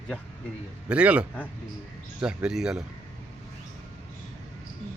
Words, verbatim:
যা বেরিয়ে গেল। হ্যাঁ যা বেরিয়ে গেল।